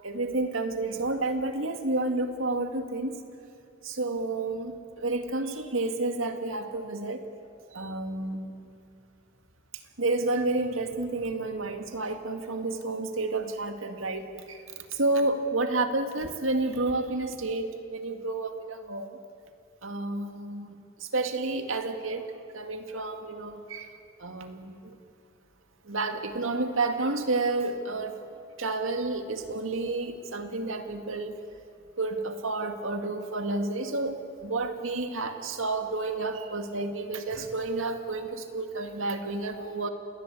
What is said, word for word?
Everything comes in its own time, but yes, we all look forward to things. So when it comes to places that we have to visit, um, there is one very interesting thing in my mind. So I come from this home state of Jharkhand, right? So what happens is when you grow up in a state, when you grow up in a home, um, especially as a kid coming from you know um, back economic backgrounds where uh, travel is only something that people could afford or do for luxury. So what we had saw growing up was like we were just growing up, going to school, coming back, doing our homework.